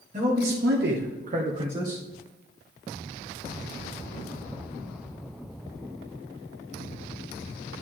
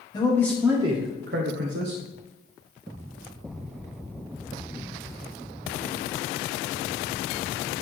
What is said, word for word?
That will be splendid, cried the princess.